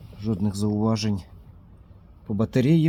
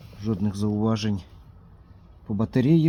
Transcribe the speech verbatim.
Жодних зауважень по батареї